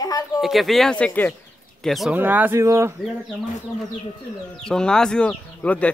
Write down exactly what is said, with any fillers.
Es algo... Es que fíjense que, que son ácidos. Son ácidos los de